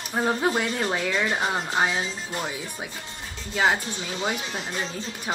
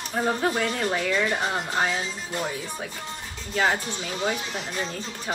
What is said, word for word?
I love the way they layered um, Ian's voice. Like, yeah, it's his main voice, but then underneath you can tell